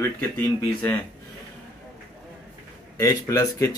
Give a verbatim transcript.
के तीन पीस हैं, एच प्लस के